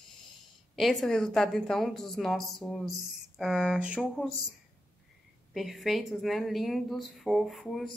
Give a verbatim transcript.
Esse é o resultado, então, dos nossos uh, churros perfeitos, né? Lindos, fofos.